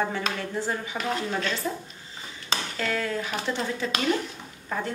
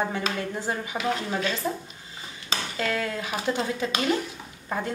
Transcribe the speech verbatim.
بعد ما الولاد نزلوا الحضانه المدرسه آه حطيتها في التتبيله، بعدين